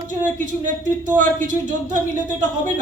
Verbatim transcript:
কিছু নেতৃত্ব আর কিছু যোদ্ধা মিলে তো এটা হবে না।